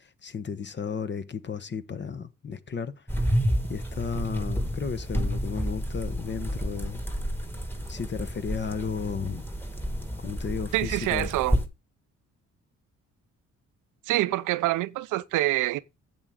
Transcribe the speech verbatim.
sintetizadores, equipos así para mezclar. Y está, creo que eso es lo que más me gusta dentro de, si te referías a algo, como te digo, sí, físico. Sí, sí, eso. Sí, porque para mí, pues, este,